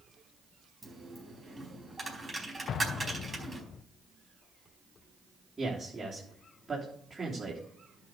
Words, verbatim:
Yes, yes. But translate.